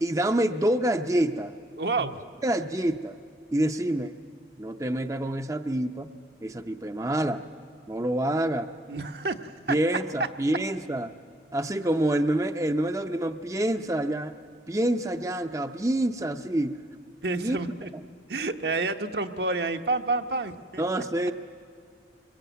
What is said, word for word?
y dame dos galletas, wow. galletas, y decirme, no te metas con esa tipa, esa tipa es mala, no lo hagas. Piensa, piensa. Así como el meme, el meme de Ogriman, piensa ya, piensa Yanka, piensa así. Piensa. É aí é tu trompone aí, pam, pam, pam. Não, sei.